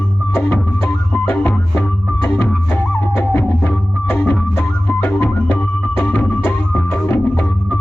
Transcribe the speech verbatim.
(no speech)